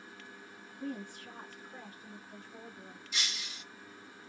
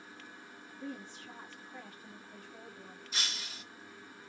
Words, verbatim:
Lynn's shots crashed into the control board.